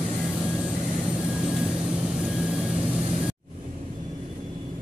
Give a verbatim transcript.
(no speech)